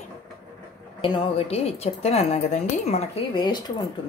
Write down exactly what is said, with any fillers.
నేను ఒకటి చెప్తాను అన్నా కదండి, మనకి వేస్ట్ ఉంటుంది